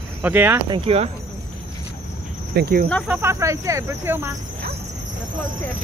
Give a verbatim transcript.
OK 啊 ，Thank you 啊 ，Thank you。那说发出来这也不是 sale 吗？啊，这是 sale。